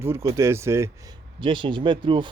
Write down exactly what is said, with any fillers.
Dwórko to jest dziesięć metrów.